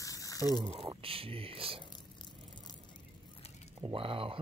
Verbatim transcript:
Oh, jeez. Wow.